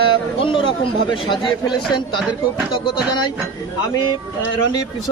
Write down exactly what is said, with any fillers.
অন্যরকম ভাবে সাজিয়ে ফেলেছেন, তাদেরকেও কৃতজ্ঞতা জানাই। আমি রনি